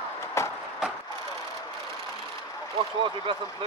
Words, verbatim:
Watch yours, we got some